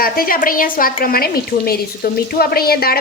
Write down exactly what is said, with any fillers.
સાથે જ આપણે અહીંયા સ્વાદ પ્રમાણે મીઠું ઉમેરીશું. તો મીઠું આપણે અહીંયા દાળ